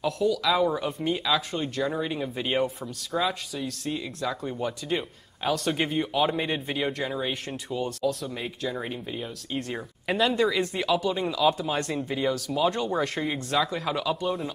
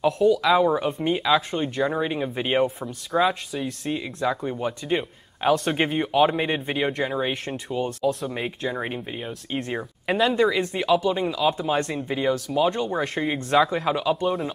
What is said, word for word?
a whole hour of me actually generating a video from scratch so you see exactly what to do. I also give you automated video generation tools, also make generating videos easier. And then there is the uploading and optimizing videos module where I show you exactly how to upload and